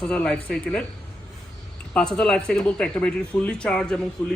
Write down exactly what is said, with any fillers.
হাজার লাইফ সাইকেলের পাঁচ হাজার লাইফ সাইকেল বলতে একটা ব্যাটারি ফুললি চার্জ এবং ফুললি